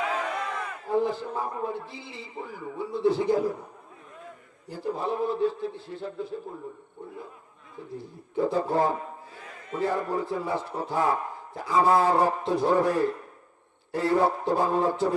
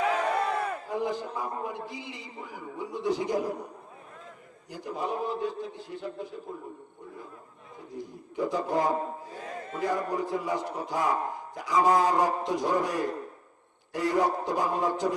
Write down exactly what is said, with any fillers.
আল্লাহ সে মামা বাড়ি দিল্লি পড়লো, অন্য দেশে গেল না। এত ভালো ভালো দেশ থেকে সেসব দেশে পড়লো পড়লো কথা কন। উনি আর বলেছেন লাস্ট কথা, যে আমার রক্ত ঝরবে, এই রক্ত বাংলার